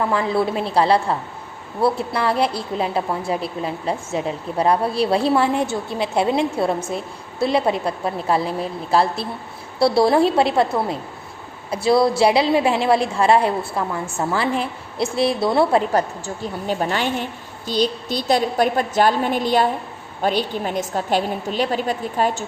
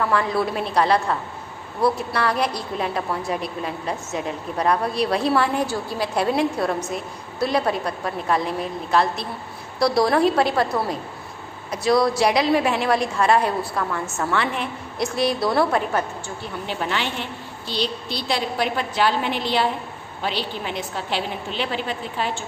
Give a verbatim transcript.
सामान लोड में निकाला था वो कितना आ गया, equivalent upon Z equivalent plus Z L के बराबर। ये वही मान है जो कि मैं थेवेनिन थ्योरम से तुल्य परिपथ पर निकालने में निकालती हूँ। तो दोनों ही परिपथों में जो जेड एल में बहने वाली धारा है उसका मान समान है, इसलिए दोनों परिपथ जो कि हमने बनाए हैं कि एक टी परिपथ जाल मैंने लिया है और एक ही मैंने इसका थेवेनिन तुल्य परिपथ लिखा है।